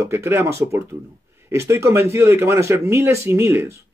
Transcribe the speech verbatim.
lo que crea más oportuno. Estoy convencido de que van a ser miles y miles